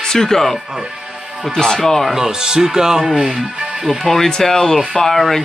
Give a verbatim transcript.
Suko. Oh. With the uh, scar. A little Suko. Ooh, little ponytail, a little fire ring.